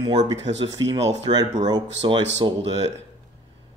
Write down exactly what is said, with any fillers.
more because a female thread broke, so I sold it.